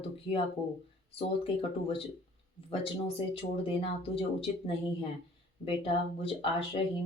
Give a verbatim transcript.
दुखिया को सोच के कटु वच, वचनों से छोड़ देना तुझे उचित नहीं है। बेटा, मुझ आश्रयहीन